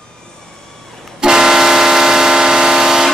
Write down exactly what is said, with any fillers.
(no speech)